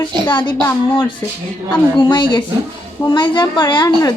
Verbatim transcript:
দাদি বা আম্মু উঠছে, আমি ঘুমাই গেছি। ঘুমাই যাওয়ার পরে